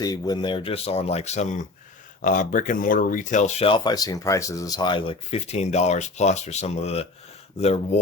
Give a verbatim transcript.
when they're just on like some uh, brick and mortar retail shelf. I've seen prices as high as like fifteen dollars plus for some of the their